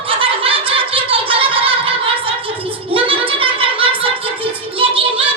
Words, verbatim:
अगर मां चाहती तो गलत राह पर मार सकती थी, नमक चटाकर मार सकती थी, लेकिन